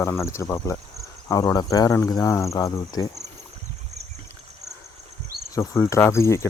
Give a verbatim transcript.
நடிச்சிருப்பாப்புல. அவரோட பேரனுக்கு தான் காது குத்து. So full traffic